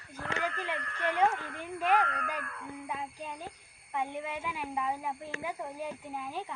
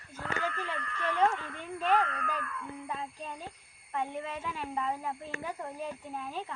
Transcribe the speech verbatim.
ജീവിതത്തിൽ ഒരിക്കലും ഇതിൻ്റെ ഇത് ഉണ്ടാക്കിയാൽ പല്ലുവേദന ഉണ്ടാവില്ല. അപ്പോൾ ഇതിൻ്റെ തൊലി എടുത്ത് ഞാൻ